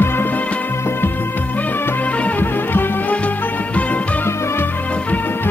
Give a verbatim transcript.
(no speech)